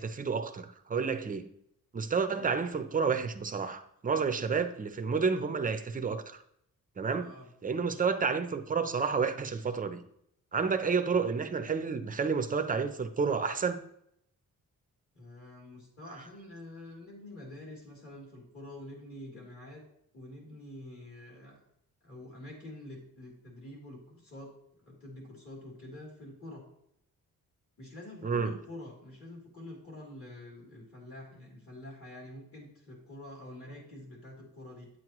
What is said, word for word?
هتستفيدوا اكتر. هقول لك ليه. مستوى التعليم في القرى وحش بصراحه، معظم الشباب اللي في المدن هم اللي هيستفيدوا اكتر. تمام. اه لان مستوى التعليم في القرى بصراحه وحش الفتره دي. عندك اي طرق ان احنا نحل نخلي مستوى التعليم في القرى احسن؟ آه، مستوى عشان آه، نبني مدارس مثلا في القرى، ونبني جامعات، ونبني آه، او اماكن للت- للتدريب وللكورسات، تدي كورسات وكده في القرى. مش لازم في كل امم القرى، مش لازم في كل القرى ال- الفلاح يعني الفلاحة، يعني ممكن في القرى او المراكز بتاعت القرى دي.